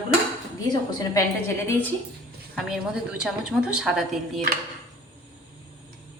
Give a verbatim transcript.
দিয়ে ওখানে প্যানটা জেলে দিয়েছি। আমি এর মধ্যে দু চামচ মতো সাদা তেল দিয়ে দেবো।